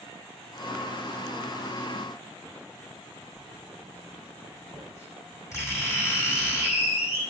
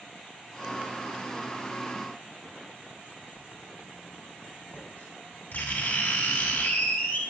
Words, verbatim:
(no speech)